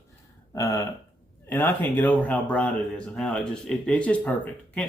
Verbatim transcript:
Uh, and I can't get over how bright it is and how it just, it, it's just perfect. Can't